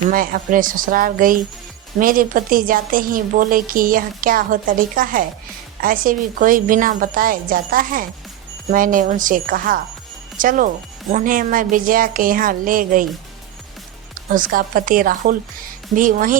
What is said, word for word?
मैं अपने ससुराल गई। मेरे पति जाते ही बोले कि यह क्या हो तरीका है, ऐसे भी कोई बिना बताए जाता है। मैंने उनसे कहा चलो। उन्हें मैं विजया के यहाँ ले गई। उसका पति राहुल भी वहीं